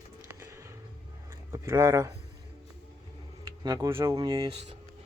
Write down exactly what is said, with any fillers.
Kapilara na górze u mnie jest